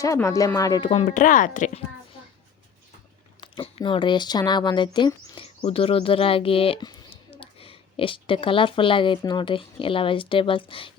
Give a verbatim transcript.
ಮೊದಲೇ ಮಾಡಿ ಇಟ್ಕೊಂಡ್ಬಿಟ್ರೆ ಆತ್ರಿ. ನೋಡಿರಿ ಎಷ್ಟು ಚೆನ್ನಾಗಿ ಬಂದೈತಿ, ಉದುರು ಉದುರಾಗಿ ಎಷ್ಟು ಕಲರ್ಫುಲ್ ಆಗೈತೆ ನೋಡಿರಿ ಎಲ್ಲ ವೆಜಿಟೇಬಲ್ಸ್.